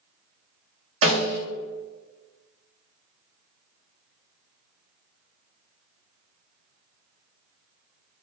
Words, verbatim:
(no speech)